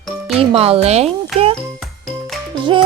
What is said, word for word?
і маленьке